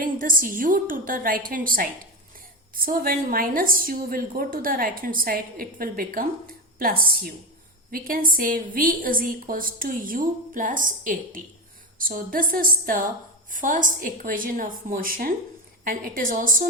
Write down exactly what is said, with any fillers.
bring this u to the right hand side. So when minus u will go to the right hand side, it will become plus u. We can say V is equals to u plus at. So this is the first equation of motion, and it is also